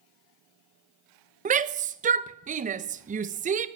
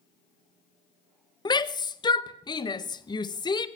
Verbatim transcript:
Mister Penis, you see?